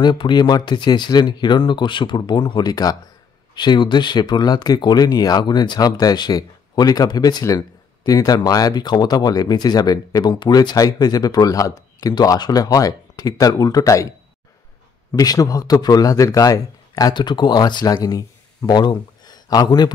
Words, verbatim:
পুড়িয়ে মারতে চেয়েছিলেন হিরণ্যকশ্যপুর বোন হোলিকা। সেই উদ্দেশ্যে প্রহ্লাদকে কোলে নিয়ে আগুনে ঝাঁপ দেয় সে। হোলিকা ভেবেছিলেন তিনি তার মায়াবী ক্ষমতা বলে বেঁচে যাবেন এবং পুড়ে ছাই হয়ে যাবে প্রহ্লাদ, কিন্তু আসলে হয় ঠিক তার উল্টোটাই। বিষ্ণুভক্ত প্রহ্লাদের গায়ে এতটুকু আঁচ লাগেনি, বরং আগুনে